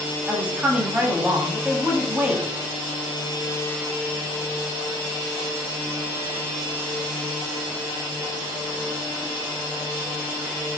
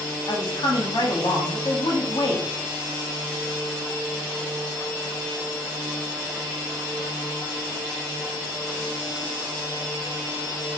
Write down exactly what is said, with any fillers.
I was coming right along, but they wouldn't wait.